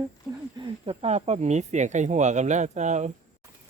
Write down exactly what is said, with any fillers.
สภาพก็มีเสียงใครหัวกันแล้วเจ้า